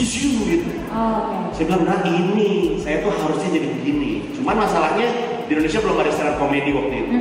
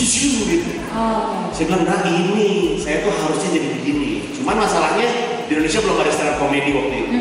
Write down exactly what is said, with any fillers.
gitu. Oh. Saya bilang, nah ini, saya tuh harusnya jadi begini. Cuman masalahnya di Indonesia belum ada stand up comedy waktu itu.